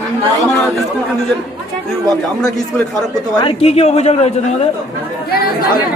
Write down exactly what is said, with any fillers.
আমরা কি স্কুলে খারাপ করতে পারি? আর কি কি অভিযোগ রয়েছে তোমাদের?